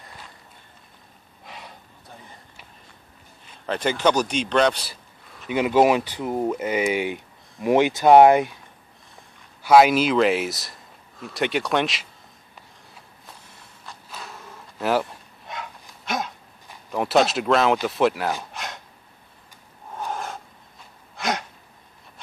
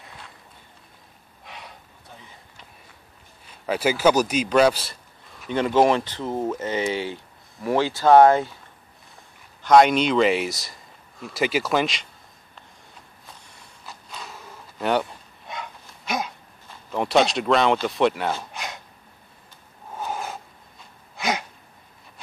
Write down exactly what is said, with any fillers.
I'll tell you. All right, take a couple of deep breaths. You're gonna go into a Muay Thai high knee raise. You take your clinch. Yep. Don't touch the ground with the foot now.